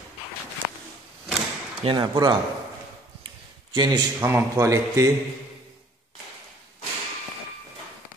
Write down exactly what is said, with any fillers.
Yenə bura geniş hamam tualetdir.